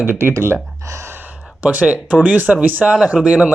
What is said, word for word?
കിട്ടിയിട്ടില്ല. പക്ഷേ പ്രൊഡ്യൂസർ വിശാല ഹൃദയൻ